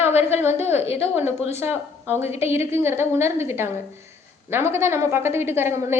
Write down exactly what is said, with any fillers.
அவர்கள் வந்து ஏதோ ஒன்று புதுசாக அவங்கக்கிட்ட இருக்குங்கிறத உணர்ந்துக்கிட்டாங்க. நமக்கு தான் நம்ம பக்கத்து வீட்டுக்காரங்க முன்னே